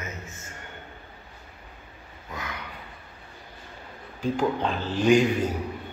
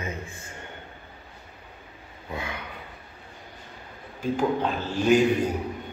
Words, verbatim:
Nice. Wow. People are living.